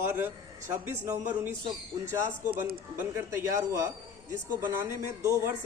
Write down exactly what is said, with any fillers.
और छब्बीस नवंबर उन्नीस सौ उनचास को बन बनकर तैयार हुआ, जिसको बनाने में दो वर्ष